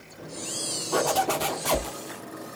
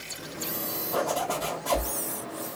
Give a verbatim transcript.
(no speech)